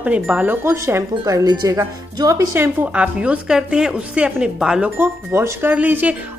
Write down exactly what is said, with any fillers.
अपने बालों को शैम्पू कर लीजिएगा। जो भी शैम्पू आप यूज करते हैं उससे अपने बालों को वॉश कर लीजिए